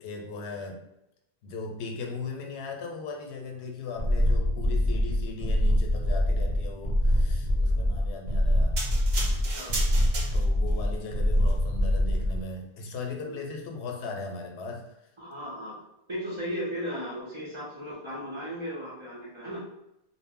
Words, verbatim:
एक वो है जो पीके मूवी में नहीं आया था, वो वाली जगह देखी हो आपने, जो पूरी सीढ़ी सीढ़ी है नीचे तक जाती रहती है, वो उसका नाम याद नहीं आ रहा यार। तो वो वाली जगह भी बहुत सुंदर है देखने में। हिस्टोरिकल प्लेसेस तो बहुत सारे हैं हमारे पास। हाँ हाँ, नहीं तो सही है फिर, अ, उसी हिसाब से हम लोग प्लान बनाएंगे वहाँ पे आने का, है ना।